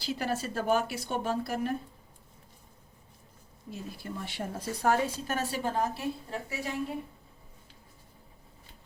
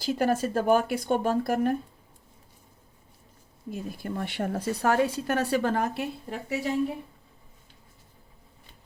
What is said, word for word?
अच्छी तरह से दबा के इसको बंद करना है। ये देखिए माशाल्लाह से सारे इसी तरह से बना के रखते जाएंगे।